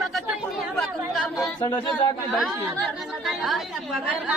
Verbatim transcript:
Sana siya sa akin,